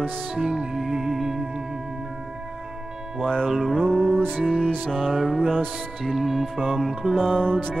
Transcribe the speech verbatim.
singing, while roses are rusting from clouds